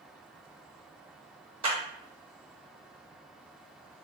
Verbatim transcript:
(no speech)